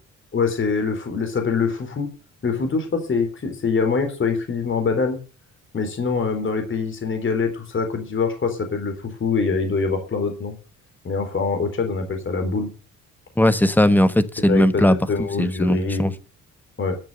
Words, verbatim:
Ouais, c'est le fou, ça s'appelle le foufou. Le foutou, je pense, c'est, c'est, il y a moyen que ce soit exclusivement en banane. Mais sinon, euh, dans les pays sénégalais, tout ça, Côte d'Ivoire, je crois que ça s'appelle le foufou et euh, il doit y avoir plein d'autres noms. Mais enfin, au Tchad, on appelle ça la boule. Ouais, c'est ça, mais en fait, C'est c'est le avec même plat peut-être de partout, c'est mousse, le du nom qui riz. change. Ouais.